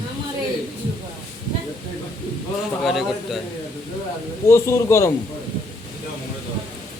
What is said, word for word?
করতে হয়, প্রচুর গরম।